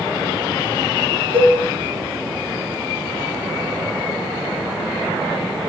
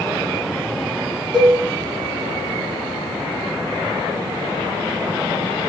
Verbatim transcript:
(no speech)